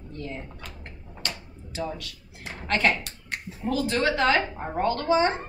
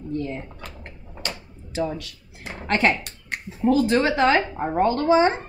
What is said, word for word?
Yeah. Dodge. Okay. We'll do it though. I rolled a one.